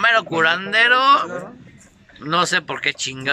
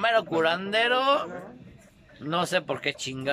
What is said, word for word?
Mero curandero, no sé por qué chingados.